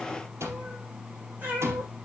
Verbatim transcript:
(no speech)